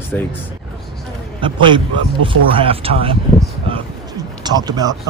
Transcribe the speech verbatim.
Mistakes. I played before halftime. Uh, talked about